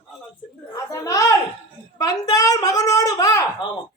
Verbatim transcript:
அதனால் வந்தால் மகனோடு வா. ஆமா